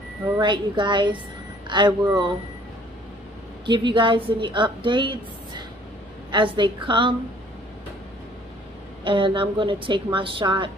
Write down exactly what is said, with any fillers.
All right, you guys, I will give you guys any updates as they come, and I'm going to take my shot